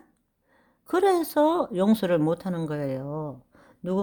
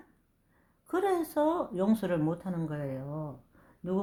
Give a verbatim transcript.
그래서 용서를 못하는 거예요.